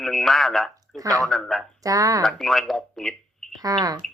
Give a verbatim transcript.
หนึ่งมาละคือเก่านั่นแหละจ้าหลักหน่วยหลักสิบค่ะ